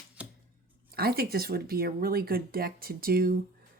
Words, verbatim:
I think this would be a really good deck to do